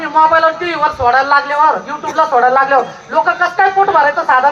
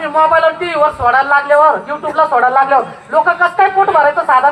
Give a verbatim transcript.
mobile वर टीव्हीवर सोडायला लागल्यावर, युट्यूबला सोडायला लागल्यावर लोक कसं काय पोट भरायचं साधा